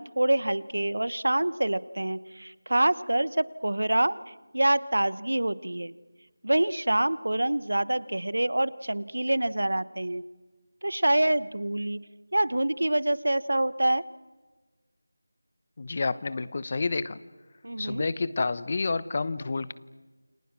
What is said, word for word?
थोड़े हल्के और शांत से लगते हैं, खासकर जब कोहरा या ताजगी होती है। वहीं शाम को रंग ज्यादा गहरे और चमकीले नजर आते हैं, तो शायद धूल या धुंध की वजह से ऐसा होता है। जी, आपने बिल्कुल सही देखा। हम्म। सुबह की ताजगी और कम धूल